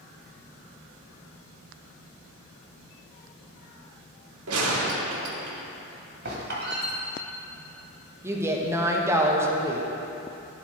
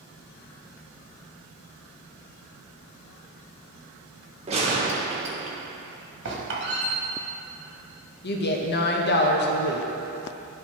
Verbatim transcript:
You get nine dollars a week.